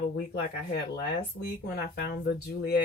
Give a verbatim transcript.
a week like I had last week when I found the Juliet